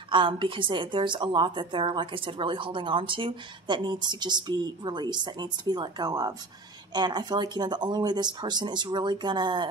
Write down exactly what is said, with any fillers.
um, because they, there's a lot that they're, like I said, really holding on to that needs to just be released, that needs to be let go of. And I feel like, you know, the only way this person is really gonna